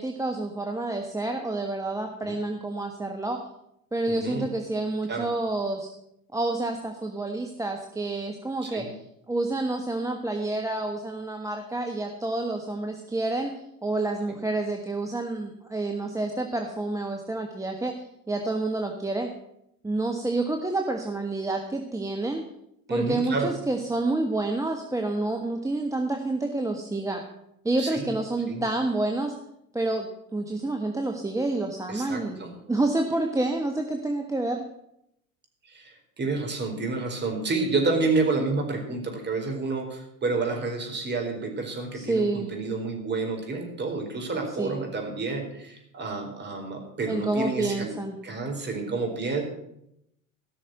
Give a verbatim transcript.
o su forma de ser o de verdad aprendan cómo hacerlo, pero yo siento Ujú. que sí hay Claro. muchos, o sea, hasta futbolistas, que es como Sí. que usan, no sé, una playera, usan una marca y ya todos los hombres quieren, o las Sí. mujeres de que usan, eh, no sé, este perfume o este maquillaje, y ya todo el mundo lo quiere. No sé, yo creo que es la personalidad que tienen, porque Ujú, hay muchos claro. que son muy buenos, pero no no tienen tanta gente que los siga. Y hay otros que no Sí, son sí. tan buenos, pero muchísima gente los sigue y los ama, y Exacto. no sé por qué, no sé qué tenga que ver. Tienes razón, tienes razón. Sí, yo también me hago la misma pregunta, porque a veces uno, bueno, va a las redes sociales, ve personas que tienen un Sí, contenido muy bueno, tienen todo, incluso la forma sí, también, am, am, pero en no cómo tienen ese piensan. alcance ni cómo piensan.